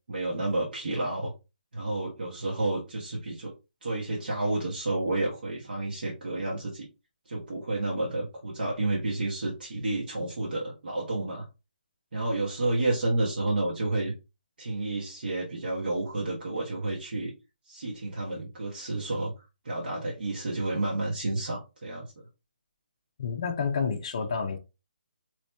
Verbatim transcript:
没有那么疲劳。然后有时候就是比如做一些家务的时候，我也会放一些歌，让自己就不会那么的枯燥，因为毕竟是体力重复的劳动嘛。然后有时候夜深的时候呢，我就会听一些比较柔和的歌，我就会去细听他们歌词所表达的意思，就会慢慢欣赏这样子。嗯，那刚刚你说到你